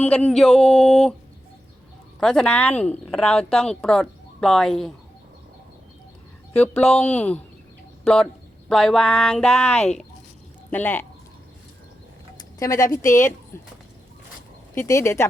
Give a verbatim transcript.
กันอยู่เพราะฉะนั้นเราต้องปลดปล่อยคือปลงปลดปล่อยวางได้นั่นแหละใช่ไหมจ๊ะพี่ติ๊ดพี่ติ๊ดเดี๋ยวจับ